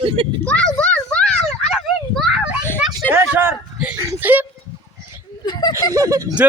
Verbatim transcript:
বল বল বল আরে বল এই সর